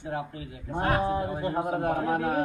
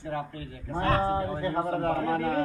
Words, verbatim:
Grabe, kasi